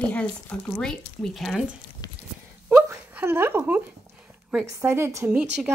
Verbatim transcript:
He has a great weekend. Woo, hello. We're excited to meet you guys.